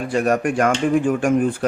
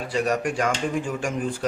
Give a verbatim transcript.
जगह पे जहाँ पे भी जोटम यूज़ कर